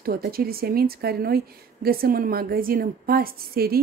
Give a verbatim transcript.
tot acele semințe care noi găsim în magazin în paste serii.